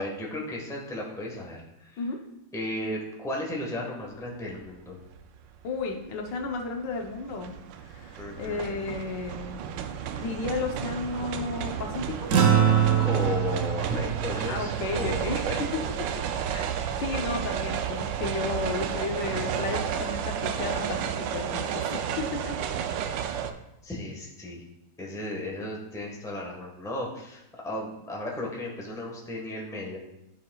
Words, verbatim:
A ver, yo creo que esta te la puedes saber. Ujú. Eh, ¿cuál es el océano más grande del mundo? Uy, el océano más grande del mundo. Ujú. Eh, diría el océano Pacífico. Correcto, ese Ah, es ok, ok. correcto. Sí, no, también, pues es que yo, yo soy de playas que son esas que quedan Pacífico, entonces sí. Sí, sí, sí. Ese, eso tienes toda la razón. No, a- ahora colóqueme pues una usted de nivel medio.